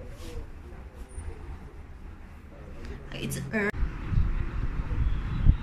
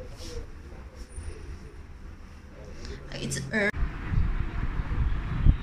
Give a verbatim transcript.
It's